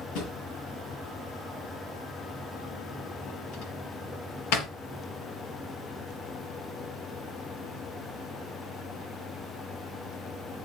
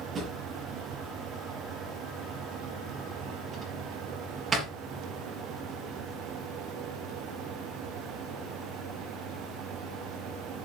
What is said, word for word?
(no speech)